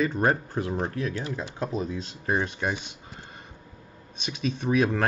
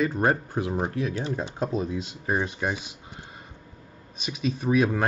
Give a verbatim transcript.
Red Prism rookie. Again, got a couple of these various guys. sixty-three of